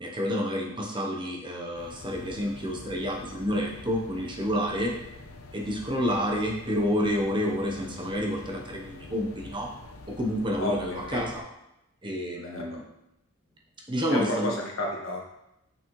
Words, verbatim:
mi è capitato magari in passato di uh, stare per esempio sdraiato sul mio letto con il cellulare e di scrollare per ore e ore e ore senza magari portare a termine i miei compiti, no? O comunque lavoro che avevo a casa. E, diciamo che è una cosa che capita